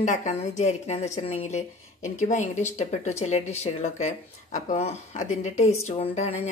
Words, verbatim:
ഉണ്ടാക്കാമെന്ന് വിചാരിക്കണമെന്ന് വെച്ചിട്ടുണ്ടെങ്കിൽ എനിക്ക് ഭയങ്കര ഇഷ്ടപ്പെട്ടു ചില ഡിഷുകളൊക്കെ. അപ്പോൾ അതിൻ്റെ ടേസ്റ്റ് കൊണ്ടാണ്